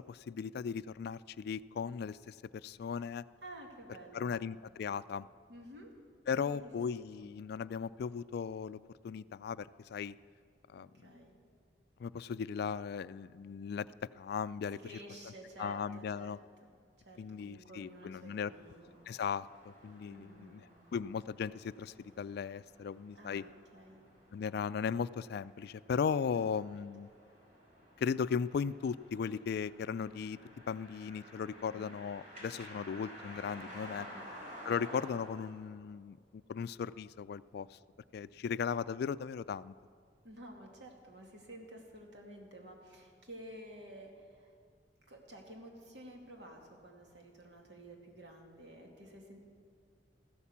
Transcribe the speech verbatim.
possibilità di ritornarci lì con le stesse persone Ah, che per fare una bello. rimpatriata. Però Bellissimo. poi non abbiamo più avuto l'opportunità perché sai, uhm, Okay. come posso dire, la ehm, la vita cambia, le co Cresce, circostanze certo, cambiano certo, e certo, quindi e poi sì, uno poi non non era più possi si esatto, quindi ne poi molta gente si è trasferita all'estero, quindi sai, Ah, okay. non era non è molto semplice. Però, mhmm, credo che un po' in tutti quelli che che erano lì, tutti i bambini se lo ricordano adesso sono adulti, son grandi come me, se lo ricordano con un con un sorriso quel posto, perché ci regalava davvero, davvero tanto. No, ma certo, ma si sente assolutamente, ma che co ceh che emozioni hai provato quando sei ritornato lì da più grande? Ti sei sen